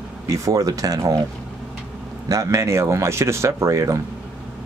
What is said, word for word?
before the ten hole. Not many of them. I should have separated them.